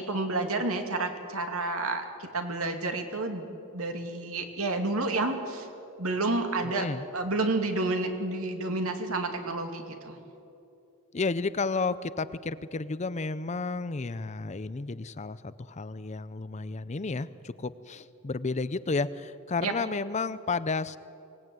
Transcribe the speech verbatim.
pembelajaran ya, cara cara kita belajar itu dari ya dulu yang belum ada, Mhm. eee, belum didomini didominasi sama teknologi gitu. Iya, jadi kalau kita pikir-pikir juga memang ya ini jadi salah satu hal yang lumayan ini ya, cukup berbeda gitu ya. Karena Yap. memang pada